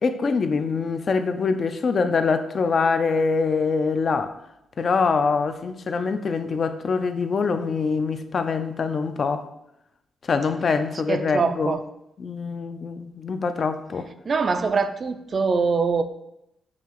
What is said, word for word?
E quindi mi, mi sarebbe pure piaciuto andarla a trovare là, però sinceramente ventiquattro ore di volo mi, mi spaventano un po', cioè non penso che È reggo. troppo. Mm, un po' troppo. No, ma soprattutto